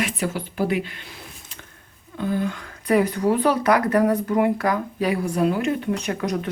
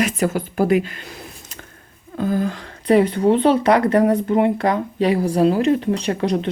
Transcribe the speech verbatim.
Господи, цей ось вузол, так, де в нас брунька, я його занурюю, тому що я кажу, дуже